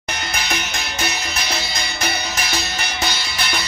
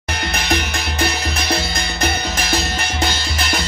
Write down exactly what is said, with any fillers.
(no speech)